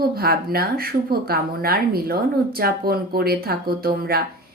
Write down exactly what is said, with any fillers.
ভাবনা, শুভ কামনার মিলন উদযাপন করে থাকো তোমরা।